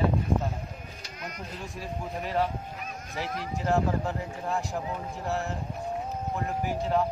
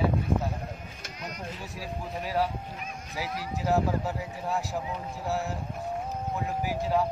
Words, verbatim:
Wanti jiru isiniif guutameera. Zayitiin jira, barbarreen jira, shaboon jira, qullubbiin jira.